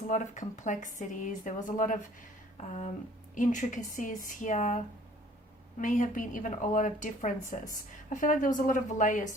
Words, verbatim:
a lot of complexities. There was a lot of um, intricacies here. May have been even a lot of differences. I feel like there was a lot of layers